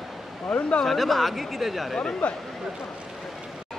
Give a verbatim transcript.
अरुण भाई, मैडम आगे किधर जा रहे हैं? अरुण भाई